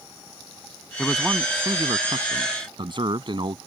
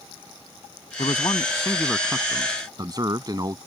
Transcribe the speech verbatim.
There was one singular custom observed in old